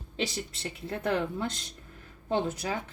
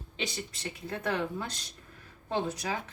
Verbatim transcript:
eşit bir şekilde dağılmış olacak.